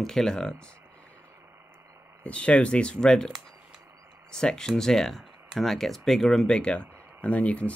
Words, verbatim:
kilohertz. It shows these red sections here, and that gets bigger and bigger, and then you can